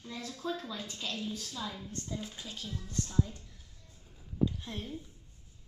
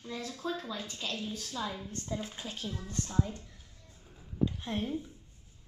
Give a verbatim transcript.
And there's a quicker way to get a new slide instead of clicking on the slide. Home.